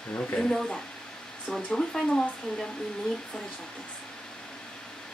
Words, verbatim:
Okay. You know that. So until we find the Lost Kingdom, we need footage like this.